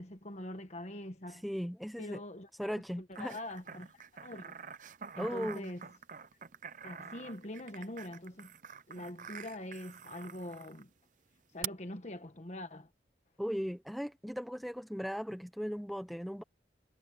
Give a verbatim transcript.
veces con dolor de cabeza, Sí, ese es eh, pero yo estoy soroche. acostumbrada a estar sur, Uh, entonces nací en plena llanura, entonces la altura es algo, o sea, lo que no estoy acostumbrada. uy, uy, ¿sabes? Yo tampoco estoy acostumbrada porque estuve en un bote, en un